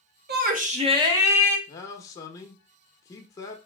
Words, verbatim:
For shame! Now, Sonny, keep that